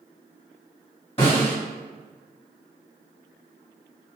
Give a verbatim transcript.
(no speech)